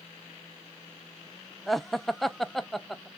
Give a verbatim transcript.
(no speech)